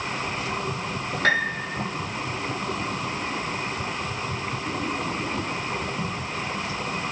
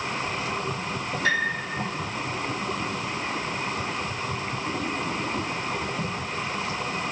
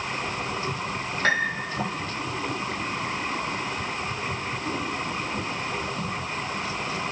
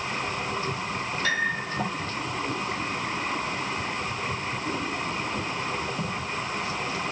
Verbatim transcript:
(no speech)